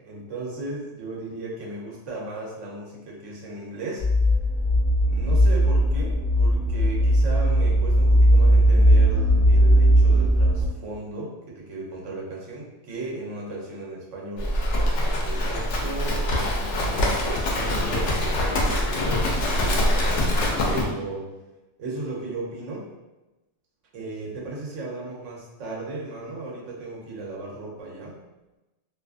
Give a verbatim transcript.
Entonces yo diría que me gusta más la música que es en inglés. No sé por qué, porque quizá me cuesta un poquito más entender el hecho del trasfondo que te quiere contar la canción que en una canción en español. Eso es lo que yo opino. Eh, ¿te parece si hablamos más tarde, hermano? Ahorita tengo que ir a lavar ropa ya.